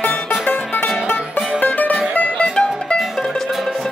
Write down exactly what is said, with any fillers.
(no speech)